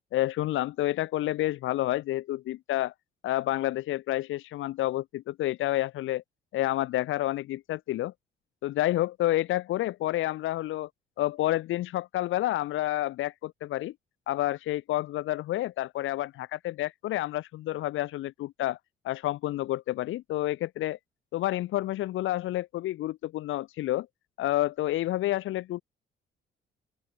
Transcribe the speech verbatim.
আহ, শুনলাম তো এটা করলে বেশ ভালো হয়, যেহেতু দ্বীপটা আহ, বাংলাদেশের প্রায় শেষ সীমান্তে অবস্থিত, তো এটাও আসলে আহ, আমার দেখার অনেক ইচ্ছা ছিল। তো যাই হোক, তো এটা করে পরে আমরা হলো আহ, পরের দিন সকালবেলা আমরা ব্যাক করতে পারি, আবার সেই কক্সবাজার হয়ে তারপরে আবার ঢাকাতে ব্যাক করে আমরা সুন্দরভাবে আসলে ট্যুরটা সম্পূর্ণ করতে পারি। তো এক্ষেত্রে তোমার ইনফরমেশন গুলো আসলে খুবই গুরুত্বপূর্ণ ছিল। আহ, তো এইভাবেই আসলে ট্যুর